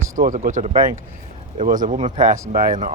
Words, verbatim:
store to go to the bank. There was a woman passing by in the